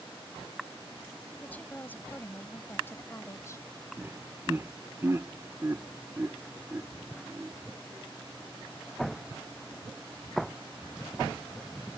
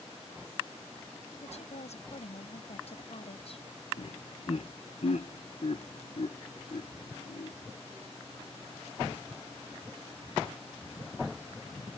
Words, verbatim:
Gucci goes accordingly and fled to the cottage.